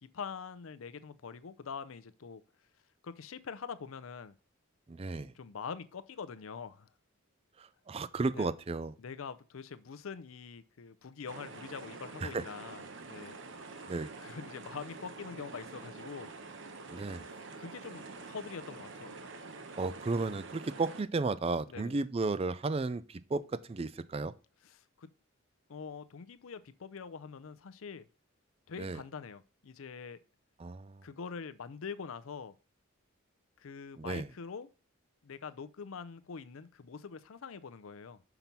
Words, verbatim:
이 판을 내기는 거 버리고 그다음에 이제 또 그렇게 실패를 하다 보면은 네. 좀 마음이 꺾이거든요. 아 그럴 것 네. 같아요. '내가 도대체 무슨 이 그 부귀영화를 누리자고 이걸 하고 있나.' 네. 네. 그 이제 마음이 꺾이는 경우가 있어 가지고 네. 그게 좀 허들이었던 것 같아요. 어 그러면은 그렇게 꺾일 때마다 네. 동기부여를 하는 비법 같은 게 있을까요? 그 어 동기부여 비법이라고 하면은 사실 되게 네. 간단해요. 이제 아. 그거를 만들고 나서 그 네. 마이크로 내가 녹음하고 있는 그 모습을 상상해 보는 거예요.